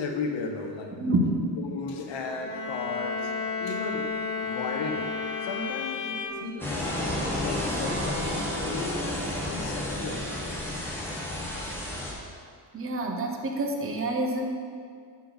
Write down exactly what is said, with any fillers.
everywhere now, like phones, apps, cars, even wiring. Sometimes it feels Yeah, that's because A I is a